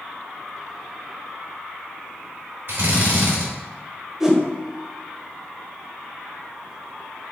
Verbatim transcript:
(no speech)